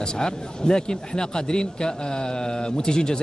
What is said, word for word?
الاسعار، لكن احنا قادرين كمنتجين جزائريين